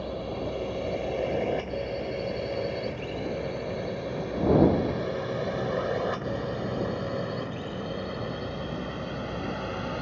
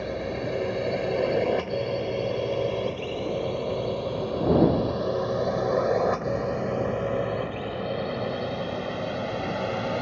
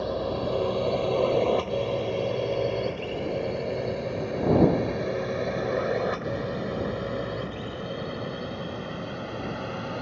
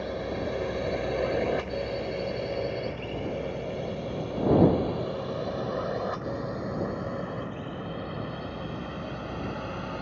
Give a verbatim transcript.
(no speech)